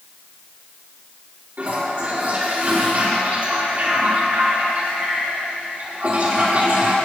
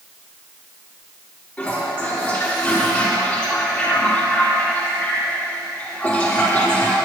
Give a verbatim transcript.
(no speech)